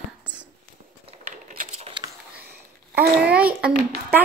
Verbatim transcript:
Alright, I'm back.